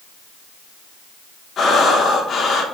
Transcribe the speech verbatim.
(no speech)